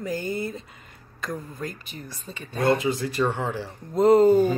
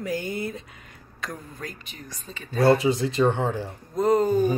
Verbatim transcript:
Made grape juice. Look at that. Welchers, eat your heart out. Whoa. Mm-hmm.